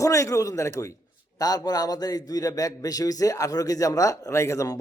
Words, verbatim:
কখনো এগুলো ওজন দেয় না কেউই। তারপরে আমাদের এই দুইটা ব্যাগ বেশি হয়েছে, আঠারো কেজি আমরা রাইখা যাবো।